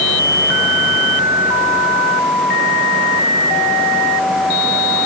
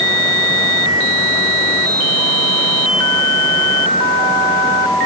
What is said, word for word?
(no speech)